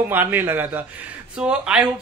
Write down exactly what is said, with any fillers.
मारने लगा था। सो आई होप